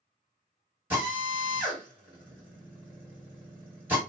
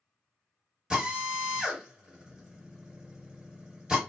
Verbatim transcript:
(no speech)